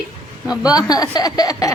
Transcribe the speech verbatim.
అబ్బా